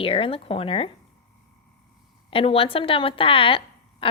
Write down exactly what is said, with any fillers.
here in the corner. And once I'm done with that,